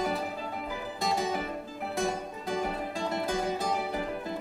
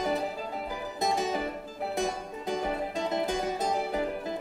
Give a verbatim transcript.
(no speech)